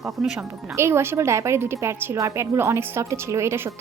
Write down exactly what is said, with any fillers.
কখনোই সম্ভব না। এই ওয়াশেবল ডায়াপারে দুটি প্যাড ছিল আর প্যাডগুলো অনেক সফট ছিল, এটা সত্য।